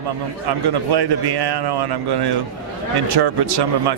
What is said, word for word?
I'm, I'm going to play the piano and I'm going to interpret some of my